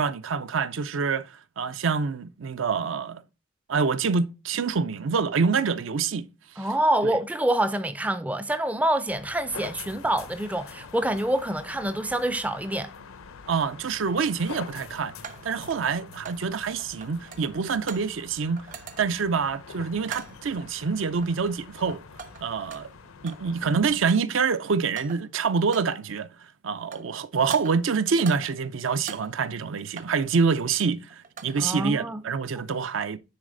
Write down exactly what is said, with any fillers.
知道你看不看，就是呃，像那个，哎，我记不清楚名字了，《勇敢者的游戏》。哦，我对，这个我好像没看过，像这种冒险、探险、寻宝的这种，我感觉我可能看的都相对少一点。啊、就是我以前也不太看，但是后来还觉得还行，也不算特别血腥，但是吧，就是因为它这种情节都比较紧凑，呃，一一可能跟悬疑片儿会给人差不多的感觉啊、我后我后我就是近一段时间比较喜欢看这种类型，还有《饥饿游戏》一个系列的，哦，反正我觉得都还